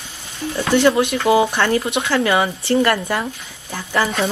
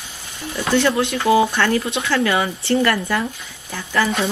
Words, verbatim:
드셔보시고 간이 부족하면 진간장 약간 더